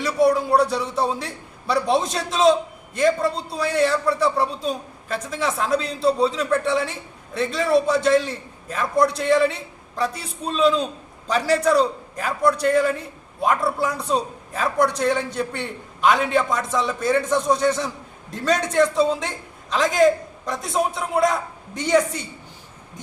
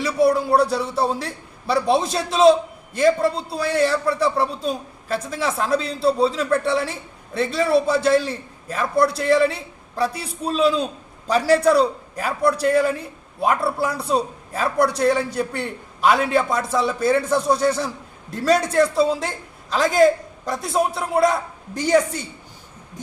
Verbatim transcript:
వెళ్ళిపోవడం కూడా జరుగుతూ ఉంది. మరి భవిష్యత్తులో ఏ ప్రభుత్వం అయినా ఏర్పడితే ఆ ప్రభుత్వం ఖచ్చితంగా సన్నబియ్యంతో భోజనం పెట్టాలని, రెగ్యులర్ ఉపాధ్యాయుల్ని ఏర్పాటు చేయాలని, ప్రతి స్కూల్లోనూ ఫర్నిచరు ఏర్పాటు చేయాలని, వాటర్ ప్లాంట్స్ ఏర్పాటు చేయాలని చెప్పి ఆల్ ఇండియా పాఠశాలల పేరెంట్స్ అసోసియేషన్ డిమాండ్ చేస్తూ ఉంది. అలాగే ప్రతి సంవత్సరం కూడా డిఎస్సి